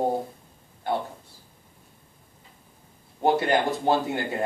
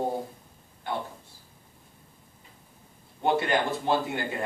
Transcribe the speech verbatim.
outcomes. What could happen? What's one thing that could happen?